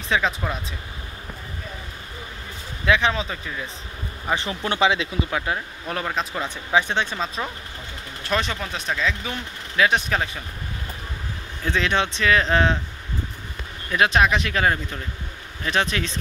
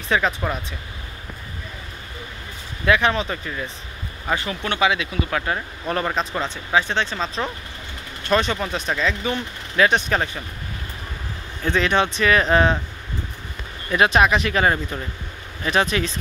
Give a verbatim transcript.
মিক্সের কাজ করা আছে, দেখার মতো একটি ড্রেস। আর সম্পূর্ণ পারে দেখুন দুপাট্টার অল ওভার কাজ করা আছে। প্রাইসটা থাকছে মাত্র ছয়শো পঞ্চাশ টাকা, একদম লেটেস্ট কালেকশন। এই যে এটা হচ্ছে এটা হচ্ছে আকাশি কালারের ভিতরে, এটা হচ্ছে